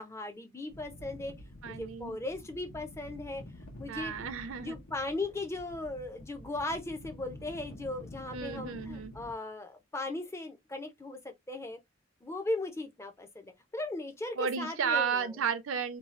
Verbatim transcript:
पहाड़ी भी पसंद है, मुझे पानी। फ़ॉरेस्ट भी पसंद है, मुझे जो हाँ। पानी के जो जो गुआ जिसे बोलते हैं जो जहाँ पे हुँ, हम हुँ, हुँ। अ, पानी से कनेक्ट हो सकते हैं, वो भी मुझे इतना पसंद है। मतलब नेचर के साथ ओडिशा, रहना। झारखंड